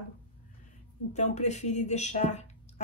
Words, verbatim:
Então, preferi deixar